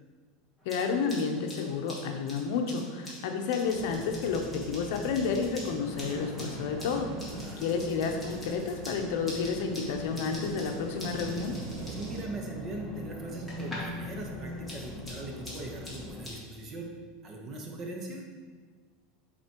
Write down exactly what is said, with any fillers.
Crear un ambiente seguro ayuda mucho. Avísales antes que el objetivo es aprender y reconocer el esfuerzo de todos. ¿Quieres ideas concretas para introducir esa invitación antes de la próxima reunión? Sí, mira, me servirían tener frases programeras, prácticas y invitar al equipo a llegar con buena disposición. ¿Alguna sugerencia?